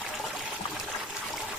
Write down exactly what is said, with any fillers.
(no speech)